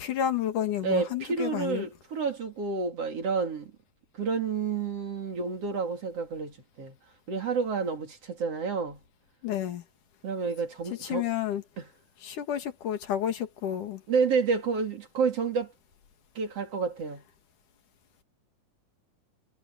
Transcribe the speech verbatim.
필요한 물건이 뭐 네, 한두 개가 아니고 피로를 풀어주고 막 이런 그런 용도라고 생각을 해줬대요. 우리 하루가 너무 지쳤잖아요. 네. 그러면 여기가 정, 지치면 정... 쉬고 싶고 자고 싶고. 네네네. 거의, 거의 정답게 갈 것 같아요.